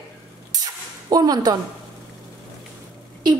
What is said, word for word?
Un montón. Y